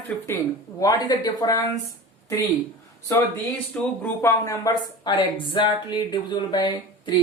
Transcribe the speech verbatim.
fifteen. What is the difference? three. So these two group of numbers are exactly divisible by three.